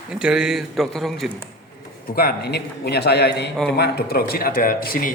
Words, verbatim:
Ini dari dokter Hongjin. Bukan, ini punya saya ini. Oh. Cuma dokter Hongjin ada di sini.